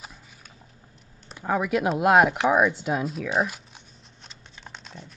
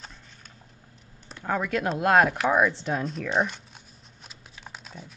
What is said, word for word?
Oh, we're getting a lot of cards done here. Got